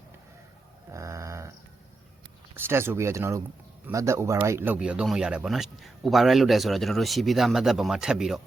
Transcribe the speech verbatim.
stat ဆိုပြီးတော့ကျွန်တော်တို့ method override လုပ်ပြီးတော့သုံးလို့ရတယ်ပေါ့နော် override လုပ်တယ်ဆိုတော့ကျွန်တော်တို့ရှိပြီးသား method ပေါ်မှာထပ်ပြီးတော့